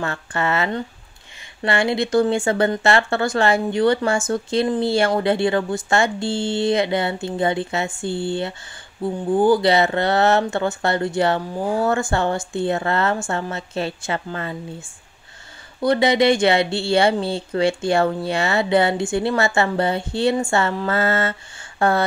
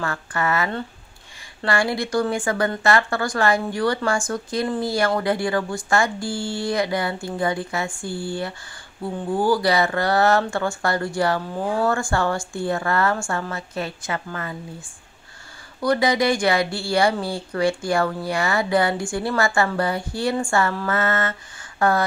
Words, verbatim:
makan. Nah, ini ditumis sebentar, terus lanjut masukin mie yang udah direbus tadi, dan tinggal dikasih bumbu, garam, terus kaldu jamur, saus tiram, sama kecap manis. Udah deh jadi ya mie kue tiaunya, dan di sini mah tambahin sama uh,